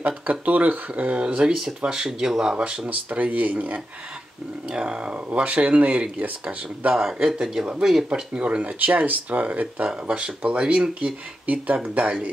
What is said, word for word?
от которых зависят ваши дела, ваше настроение, ваша энергия, скажем. Да, это деловые партнеры, начальство, это ваши половинки и так далее.